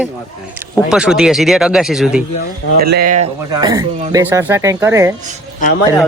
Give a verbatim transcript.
ઉપર સુધી સીધી અગાસી સુધી, એટલે બે સરસા કઈ કરે